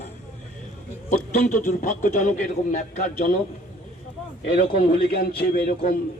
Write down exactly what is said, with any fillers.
অত্যন্ত দুর্ভাগ্যজনক, এরকম ন্যাক্কারজনক, এরকম হুলিগানশিপ, এরকম